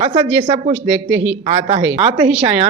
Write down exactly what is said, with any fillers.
असद ये सब कुछ देखते ही आता है। आते ही शायान